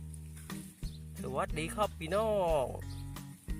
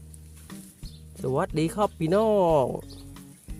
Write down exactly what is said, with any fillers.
สวัสดีครับพี่น้อง